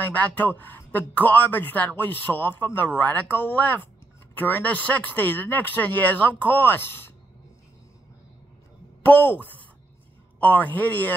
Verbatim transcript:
back to the garbage that we saw from the radical left during the sixties, the Nixon years, of course. Both are hideous.